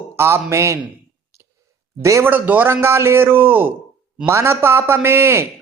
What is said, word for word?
ఆమేన్. దేవుడు దూరంగా లేరు, మన పాపమే